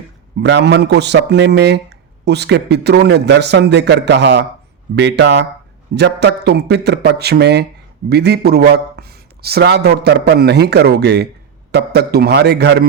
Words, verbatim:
ब्राह्मण को सपने में उसके पितरों ने दर्शन देकर कहा, बेटा, जब तक तुम पितृपक्ष में विधि पूर्वक श्राद्ध और तर्पण नहीं करोगे तब तक तुम्हारे घर में